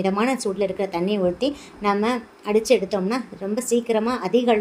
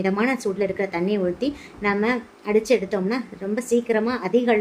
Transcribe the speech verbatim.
மிதமான சூட்டில் இருக்கிற தண்ணியை ஊற்றி நம்ம அடித்து எடுத்தோம்னா ரொம்ப சீக்கிரமாக அதிக